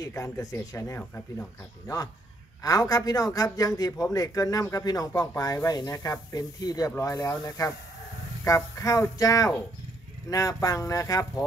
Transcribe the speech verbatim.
การเกษตร Channel ครับพี่น้องครับพี่น้องเอาครับพี่น้องครับยังที่ผมเด็กเกินน้ำครับพี่น้องป้องปลายไว้นะครับเป็นที่เรียบร้อยแล้วนะครับกับข้าวเจ้านาปังนะครับผม